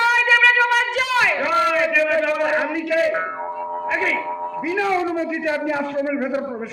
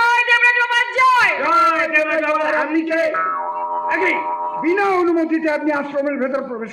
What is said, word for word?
বিনা অনুমতিতে আপনি আশ্রমের ভেতর প্রবেশ